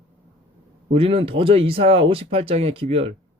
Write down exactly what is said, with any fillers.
우리는 도저히 이사야 오십팔 장의 기별,